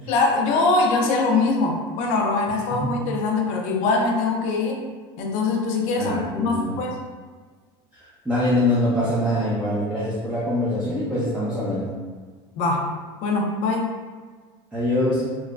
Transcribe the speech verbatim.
Claro, yo, yo hacía lo mismo. Bueno, Rubén, ha estado muy interesante, pero igual me tengo que ir. Entonces, pues si quieres, Ah, hablamos después. dale, no, no pasa nada, igual, gracias por la conversación y pues estamos hablando. Va. Bueno, bye. Adiós.